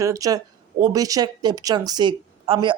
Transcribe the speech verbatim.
হচ্ছে অভিষেক দেবচাংসিক। আমি